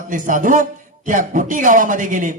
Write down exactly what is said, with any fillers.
साधू त्या घोटी गावामध्ये गेले.